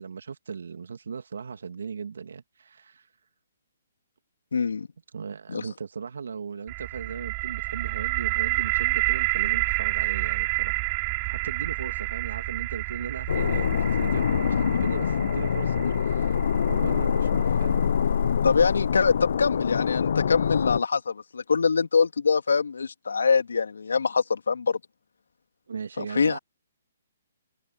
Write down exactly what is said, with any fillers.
لما شفت المسلسل ده بصراحة شدني جدا يعني. امم انت بصراحة لو لو انت فعلا زي ما بتقول بتحب الحاجات دي والحاجات دي بتشدك كده، انت لازم تتفرج عليه يعني بصراحة. حتى اديله فرصة، فاهم؟ انا عارف ان انت بتقول ان انا في طب يعني ك... طب كمل يعني، انت كمل على حسب، بس كل اللي انت قلته ده فاهم قشطة عادي يعني، ياما حصل فاهم برضه. ماشي في